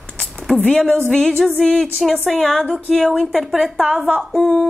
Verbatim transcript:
via meus vídeos e tinha sonhado que eu interpretava um